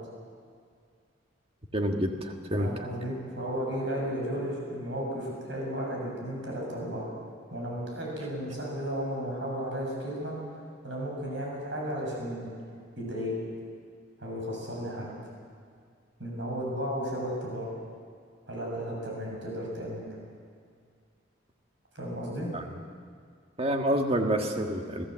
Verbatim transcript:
جامد جدا، فهمت. فاهمني؟ فهو جه قال لي يا جورج الموقف اتقال واحد اتنين تلاتة أربعة، وأنا متأكد إن صاحبي ده عمره ما هون عليا في كلمة، ولا ممكن يعمل حاجة علشان يضايقني أو يخسرني حد، لأن هو طباعه شبه طباعي. لا لا، تمام تقدر تعمل. فاهم قصدي؟ فاهم قصدك، بس